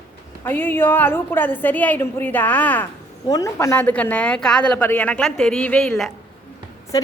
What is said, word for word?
ஐயோ அழுவக்கூடாது, சரியாயிடும், புரியுதா? ஒன்றும் பண்ணாது கண்ணு, காதலை பாரு, எனக்கெலாம் தெரியவே இல்லை.